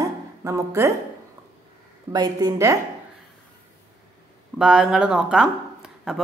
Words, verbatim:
നമുക്ക് ബൈത്തിൻ്റെ ഭാഗങ്ങൾ നോക്കാം. അപ്പോൾ